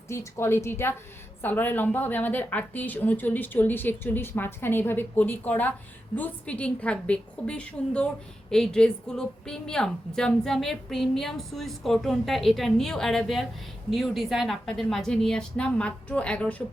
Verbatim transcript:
Stitch কোয়ালিটিটা। সালোয়ারের লম্বা হবে আমাদের আটত্রিশ, উনচল্লিশ, চল্লিশ, একচল্লিশ, মাঝখানে এভাবে কলি করা লুজ ফিটিং থাকবে। খুবই সুন্দর এই ড্রেসগুলো, প্রিমিয়াম জমজমের প্রিমিয়াম সুইস কটনটা, এটা নিউ অ্যারাইভেল নিউ ডিজাইন আপনাদের মাঝে নিয়ে আসলাম মাত্র এগারোশো